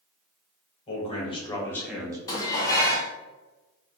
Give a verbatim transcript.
Old Granny just dropped his hands.